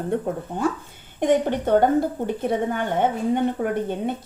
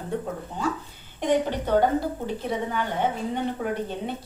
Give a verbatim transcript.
வந்து கொடுக்கும். இதை இப்படி தொடர்ந்து குடிக்கிறதுனால விந்தணுக்களுடைய எண்ணிக்கை